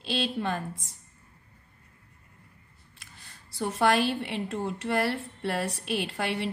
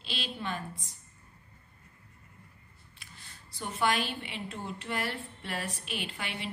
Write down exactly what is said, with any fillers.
eight months. So five into twelve plus eight. five into